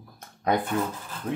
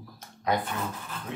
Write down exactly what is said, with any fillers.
As you